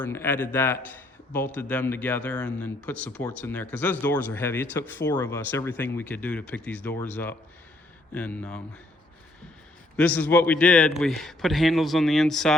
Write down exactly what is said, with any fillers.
and added that, bolted them together, and then put supports in there because those doors are heavy. It took four of us, everything we could do to pick these doors up. And um, this is what we did. We put handles on the inside.